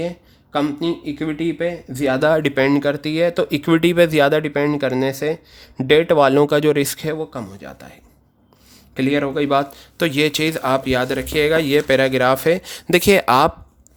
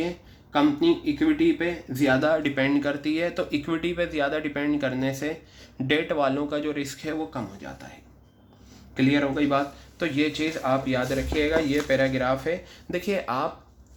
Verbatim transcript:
Company equity पे ज़्यादा depend करती है, तो इक्विटी पे ज़्यादा डिपेंड करने से डेट वालों का जो रिस्क है वो कम हो जाता है। क्लियर हो गई बात? तो ये चीज़ आप याद रखिएगा। ये पैराग्राफ है। देखिए आप